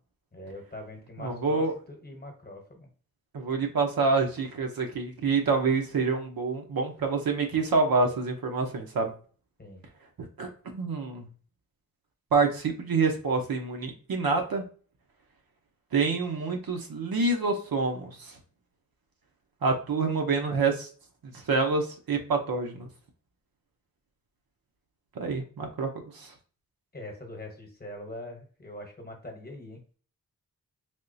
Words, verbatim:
É, eu tava entre mastócito vou... e macrófago. Eu vou lhe passar as dicas aqui que talvez sejam bom, bom para você meio que salvar essas informações, sabe? Sim. Participo de resposta imune inata. Tenho muitos lisossomos. Atuo removendo restos de células e patógenos. Tá aí, macrófagos. Essa do resto de célula, eu acho que eu mataria aí, hein?